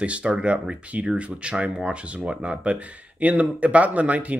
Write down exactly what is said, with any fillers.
They started out in repeaters with chime watches and whatnot. But in the about in the nineteen